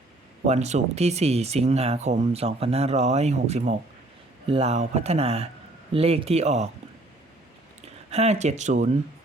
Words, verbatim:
วันศุกร์ที่สี่สิงหาคมสองพันห้าร้อยหกสิบหกลาวพัฒนาเลขที่ออกห้าเจ็ดศูนย์